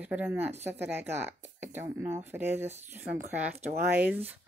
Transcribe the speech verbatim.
But then that stuff that I got, I don't know if it is. It's from Craftwise.